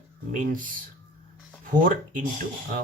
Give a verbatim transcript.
means four into uh,